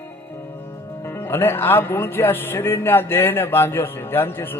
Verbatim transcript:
અને આ ગુણ છે આ શરીરને, આ દેહને બાંધ્યો છે. ધ્યાનથી